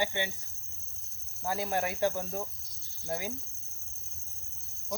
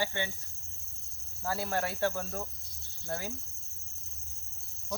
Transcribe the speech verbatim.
Hi friends, ನಾನು ನಿಮ್ಮ ರೈತ ಬಂಧು ನವೀನ್.